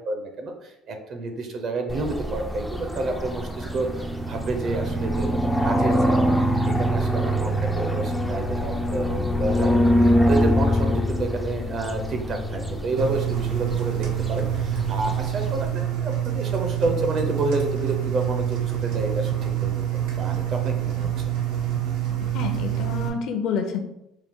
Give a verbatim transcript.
করেন না কেন, একটা নির্দিষ্ট জায়গায় নিয়মিত করার ট্রাই করবেন। তাহলে আপনার মস্তিষ্ক ভাববে যে আসলে যেহেতু কাজের জায়গা, এখানে আসলে আমার মনটা পরিবেশ পাইবে না, অর্থ দেওয়া যাবে না। তো এই যে মন সংযোগ কিন্তু এখানে আ ঠিকঠাক থাকবে। তো এইভাবে আসলে বিষয়গুলো করে দেখতে পারেন। আ আশা করা যায় যে আপনার এই সমস্যাটা হচ্ছে মানে এই যে বহিরাগত বিরক্তি বা মনোযোগ ছুটে যায় এটা আসলে ঠিক করতে পারেন। তো আপনার কি মনে হচ্ছে? হ্যাঁ, এটা ঠিক বলেছেন।